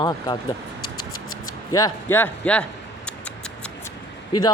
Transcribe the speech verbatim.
Aha kalktı. Gel gel gel. Bir daha.